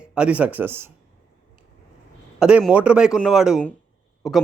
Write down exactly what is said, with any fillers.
అది సక్సెస్. అదే motor bike ఉన్నవాడు